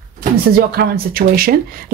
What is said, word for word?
This is your current situation.